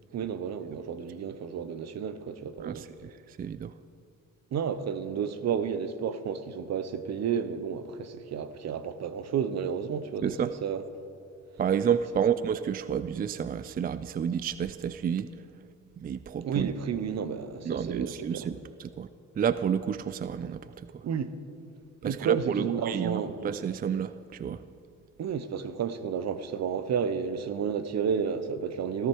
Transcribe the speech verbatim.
Oui, non, voilà, on met un joueur de Ligue un qu'un joueur de National, quoi, tu vois, par Ah, exemple. c'est c'est évident. Non, après, dans d'autres sports, oui, il y a des sports, je pense, qui sont pas assez payés, mais bon, après, c'est qui, rapp- qui rapportent pas grand-chose, malheureusement, tu vois, C'est donc ça. c'est ça. Par exemple, par contre, moi, ce que je trouve abusé, c'est c'est l'Arabie Saoudite. Je sais pas si t'as suivi, mais ils Oui, les proposent. prix, oui, non, bah, ça, Non, mais c'est c'est c'est clair. n'importe quoi. Là, pour le coup, je trouve ça vraiment n'importe quoi. Oui. Le Parce que là, problème, c'est pour le qu'ils ont de coup, ils l'argent. rapportent pas ces sommes-là, tu vois. Oui, c'est parce que le problème, c'est qu'on a l'argent à plus savoir en faire, et le seul moyen d'attirer, euh, ça va pas être leur niveau.